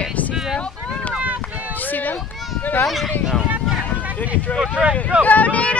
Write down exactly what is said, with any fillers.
See them? See them? Run. No. Go, Trey, go! Go, Nita!